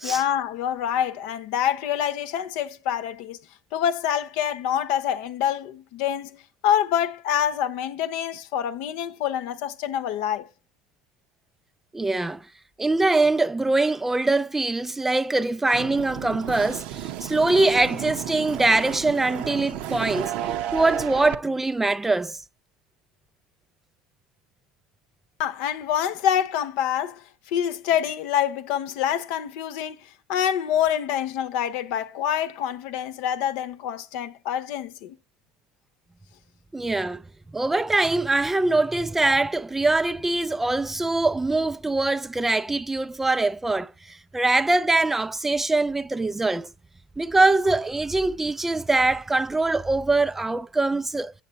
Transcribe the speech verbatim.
Yeah, you're right. And that realization shifts priorities towards self care not as an indulgence or but as a maintenance for a meaningful and a sustainable life. Yeah. In the end, growing older feels like refining a compass, slowly adjusting direction until it points towards what truly matters. Ah, and once that compass feels steady, life becomes less confusing and more intentional, guided by quiet confidence rather than constant urgency. Yeah. Over time, I have noticed that priorities also move towards gratitude for effort rather than obsession with results. Because aging teaches that control over outcomes